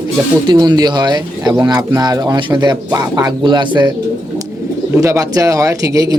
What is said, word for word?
এটা প্রতিবন্ধী হয় এবং আপনার অনেক সময় পাকগুলো আছে দুটা বাচ্চা হয় ঠিকই।